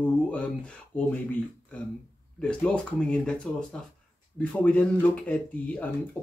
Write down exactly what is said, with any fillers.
um, or maybe um, there's love coming in, that sort of stuff, before we then look at the um,